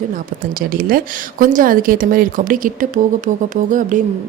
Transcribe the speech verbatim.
நாற்பத்தஞ்சு அடியில் கொஞ்சம் அதுக்கேற்ற மாதிரி இருக்கும். அப்படியே கிட்ட போக போக போக அப்படியே